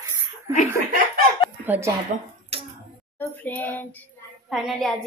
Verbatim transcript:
भजा हम। तो फ्रेंड फाइनली आज